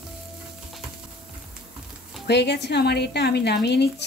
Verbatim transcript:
হয়ে গেছে আমার এটা, আমি নামিয়ে নিচ্ছি।